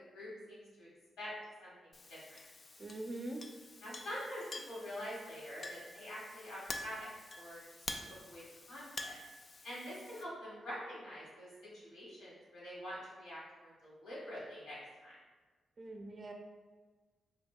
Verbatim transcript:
the group seems to expect something different. Mm-hmm. Now, sometimes people realize later that they acted out of habit or just to avoid conflict. And this can help them recognize those situations where they want to react more deliberately next time. Mm, yeah.